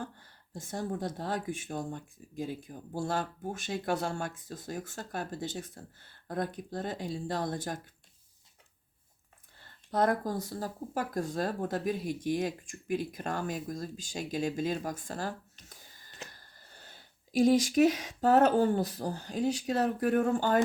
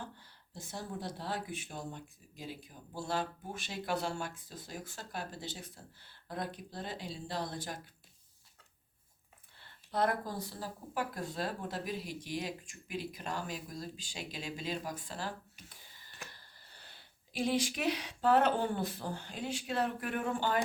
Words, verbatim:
ve sen burada daha güçlü olmak gerekiyor. Bunlar bu şey kazanmak istiyorsa, yoksa kaybedeceksin. Rakipleri elinde alacak. Para konusunda kupa kızı, burada bir hediye, küçük bir ikramiye, güzel bir şey gelebilir baksana. İlişki, para onlusu. İlişkiler görüyorum, aile